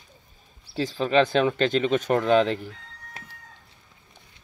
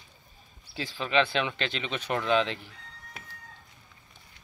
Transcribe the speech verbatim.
किस प्रकार से हम लोग केचुली को छोड़ रहा है। देखिए